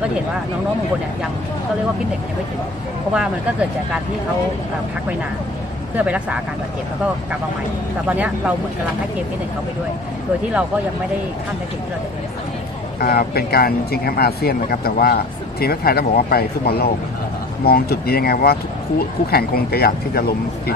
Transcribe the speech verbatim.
ก็เห็นว่าน้องๆบางคนเนี่ยยังก็เรียกว่าฟิตเนสยังไม่ถึงเพราะว่ามันก็เกิดจากการที่เขาพักไปนานเพื่อไปรักษาอาการบาดเจ็บแล้วก็กลับมาใหม่แต่ตอนนี้เราเหมือนกำลังให้เกมฟิตเนสเขาไปด้วยโดยที่เราก็ยังไม่ได้ข้ามในสิ่งที่เราจะเป็นเป็นการชิงแชมป์อาเซียนนะครับแต่ว่าทีมไทยต้องบอกว่าไปฟุตบอลโลกมองจุดนี้ยังไงว่าคู่คู่แข่งคงจะอยากที่จะล้มที